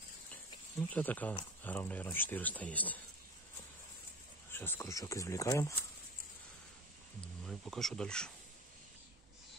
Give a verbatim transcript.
Ну, це така, наверное, четыреста есть. Сейчас крючок извлекаем. Ну и пока что дальше.